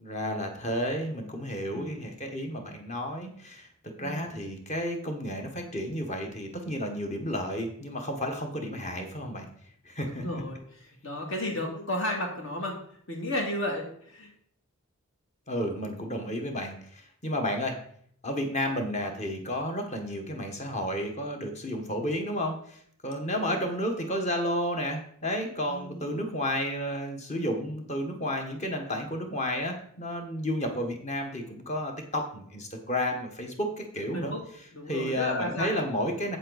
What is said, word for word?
Ra là thế, mình cũng hiểu cái cái ý mà bạn nói. Thực ra thì cái công nghệ nó phát triển như vậy thì tất nhiên là nhiều điểm lợi, nhưng mà không phải là không có điểm hại, phải hông bạn? Đúng rồi. Đó, cái gì nó cũng có hai mặt của nó mà, mình nghĩ là như vậy. Ừ, mình cũng đồng ý với bạn. Nhưng mà bạn ơi, ở Việt Nam mình nè thì có rất là nhiều cái mạng xã hội có được sử dụng phổ biến, đúng hông? Còn nếu mà ở trong nước thì có Zalo nè, đấy, còn Ừm. từ nước ngoài, ờ, sử dụng từ nước ngoài những cái nền tảng của nước ngoài á, nó du nhập vào Việt Nam thì cũng có TikTok, Instagram, rồi Facebook các kiểu nữa. Facebook, đúng Thì, rồi, rất ờ, là bạn đa thấy dạng. là mỗi cái n